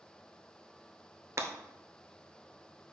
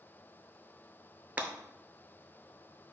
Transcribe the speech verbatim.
(no speech)